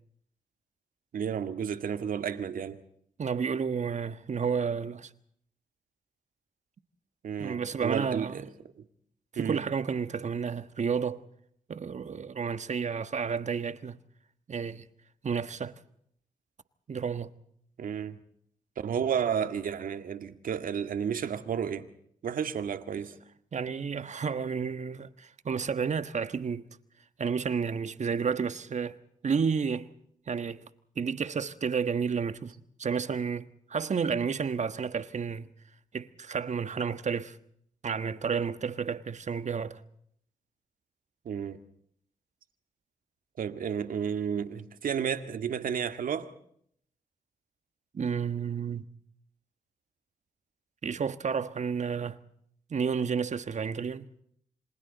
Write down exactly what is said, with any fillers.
ليه لما الجزء التاني المفروض هو الأجمد يعني؟ هما بيقولوا آه، إن هو الأحسن. مم. بس أنا بأمانة ال... في كل حاجة مم. ممكن تتمناها، رياضة، آه، رومانسية على الضيق كده، آه، منافسة، دراما. مم. طب هو يعني الج... الأنيميشن أخباره إيه؟ وحش ولا كويس؟ يعني هو من هو من السبعينات فأكيد أنيميشن، يعني مش زي دلوقتي، بس آه، ليه يعني يديك إحساس كده جميل لما تشوفه. زي مثلا حاسس إن الأنيميشن بعد سنة ألفين اتخد منحنى مختلف عن الطريقة المختلفة اللي كانت بيرسموا بيها وقتها. مم. طيب إن- مم. في أنميات قديمة تانية حلوة؟ أمم، في شوف تعرف عن آه، نيون جينيسيس إيفانجيليون؟